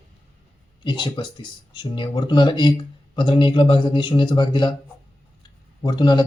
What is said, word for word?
एकशे पस्तीस. शून्य वरतून आला एक, पंधराने एकला भाग जात नाही, शून्याचा भाग दिला, वरतून आला